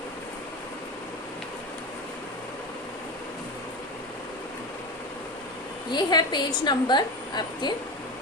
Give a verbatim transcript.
ये है page number आपके